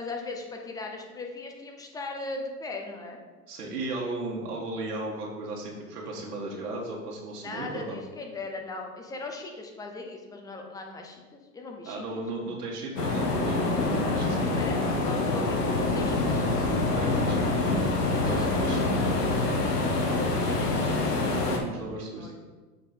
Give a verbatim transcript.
Mas às vezes para tirar as fotografias tínhamos de estar, eh, de pé, não é? Sim, e algum algum leão, qualquer coisa assim, tipo, foi para cima das grades ou passou um segundo Nada ou não? disso, quem dera, não. Isso era os chitas que fazem isso, mas não, lá não há chitas. Eu não vi Ah, não chitas. não não tem cheetas lá por ali por por baixo assim? É, só os lobos é que têm chitas. Ah, não tem cheetas. Deve ser mais seguro. Os lavas Olha.